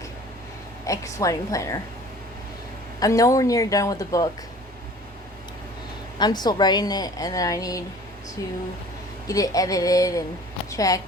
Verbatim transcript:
X Wedding Planner. I'm nowhere near done with the book. I'm still writing it, and then I need to get it edited and checked